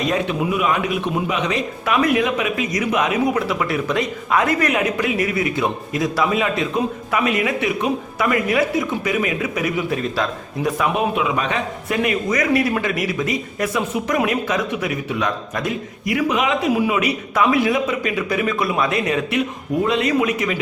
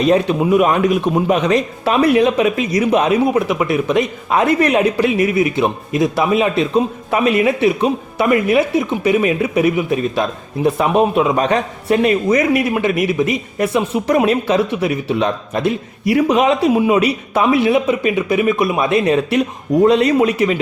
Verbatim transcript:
ஐயாயிரத்து முன்னூறு ஆண்டுகளுக்கு முன்பாகவே தமிழ் நிலப்பரப்பில் இரும்பு அறிமுகப்படுத்தப்பட்டு இருப்பதை அறிவியல் அடிப்படையில் நிறுவியிருக்கிறோம். இது தமிழ்நாட்டிற்கும் தமிழ் இனத்திற்கும் தமிழ் நிலத்திற்கும் பெருமை என்று பெருமிதம் தெரிவித்தார். இந்த சம்பவம் தொடர்பாக சென்னை உயர்நீதிமன்ற நீதிபதி எஸ் எம் சுப்பிரமணியம் கருத்து தெரிவித்துள்ளார். அதில் இரும்பு காலத்தின் முன்னோடி தமிழ் நிலப்பரப்பு என்று பெருமை கொள்ளும் அதே நேரத்தில் ஊழலையும் ஒழிக்க வேண்டும்